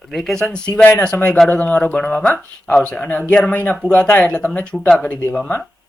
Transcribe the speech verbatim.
vacation સિવાયના સમયગાળો તમારો ગણવામાં આવશે અને અગિયાર મહિના પૂરા થાય એટલે તમને છૂટા કરી દેવામાં